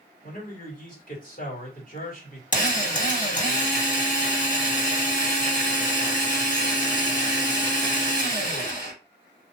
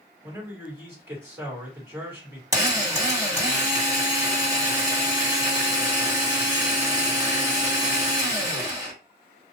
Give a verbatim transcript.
Whenever your yeast gets sour, the jar should be...